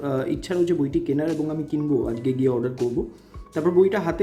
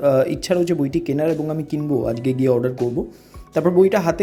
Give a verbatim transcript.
ইচ্ছা রয়েছে বইটি কেনার এবং আমি কিনবো, আজকে গিয়ে অর্ডার করব। তারপর বইটা হাতে